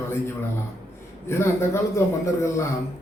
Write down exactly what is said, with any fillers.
வழங்கி விடலாம். ஏன்னா அந்த காலத்தில் மன்னர்கள்லாம்